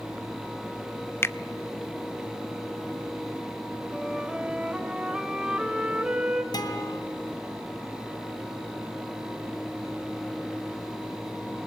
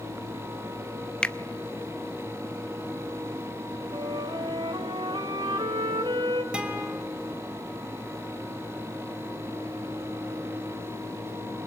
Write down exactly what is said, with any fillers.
(no speech)